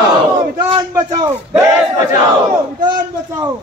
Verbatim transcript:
संविधान बचाओ, देश बचाओ, संविधान बचाओ।